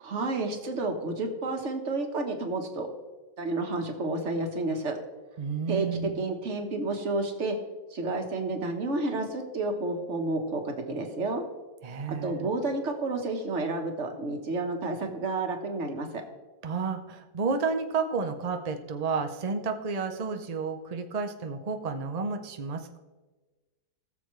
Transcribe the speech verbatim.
はい、湿度をごじゅっパーセント以下に保つとダニの繁殖を抑えやすいんです。うー定期ん。的に天日干しをして紫外線でダニを減らすっていう方法も効果的ですよ。えあと、え。防ダニ加工の製品を選ぶと日常の対策が楽になります。ああ、防ダニ加工のカーペットは洗濯や掃除を繰り返しても効果は長持ちしますか？